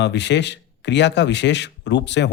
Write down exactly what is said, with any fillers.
विशेष क्रिया का विशेष रूप से